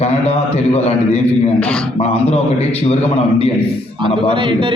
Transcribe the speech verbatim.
కన్నడ తెలుగు అలాంటిది ఏం ఫీలింగ్ అంటే మనం అందరం ఒకటి, చివరిగా మనం ఇండియన్స్ మన భారతీయులు.